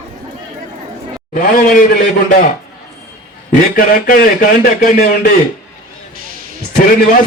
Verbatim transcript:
భావం అనేది లేకుండా ఎక్కడక్కడ ఎక్కడంటే అక్కడనే ఉండి స్థిర నివాసం